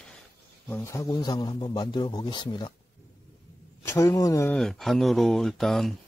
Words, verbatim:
사군상을 한번 만들어 보겠습니다. 철문을 반으로 일단